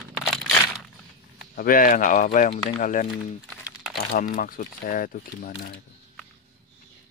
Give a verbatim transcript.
Tapi ya nggak apa-apa, yang penting kalian paham maksud saya itu gimana itu.